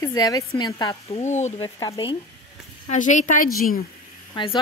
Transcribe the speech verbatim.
Se quiser, vai cimentar tudo, vai ficar bem ajeitadinho. Mas olha.